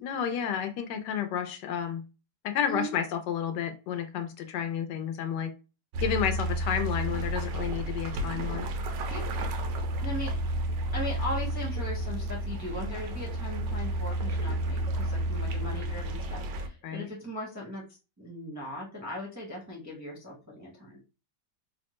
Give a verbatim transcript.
No, yeah, I think I kinda rush, um I kinda rush Mhm. myself a little bit when it comes to trying new things. I'm, like, giving myself a timeline when there doesn't really need to be a timeline. And I mean I mean, obviously, I'm sure there's some stuff you do want there to be a timeline for, 'cause you're not doing because, like, more the money-driven stuff. But Right. if it's more something that's not, then I would say definitely give yourself plenty of time.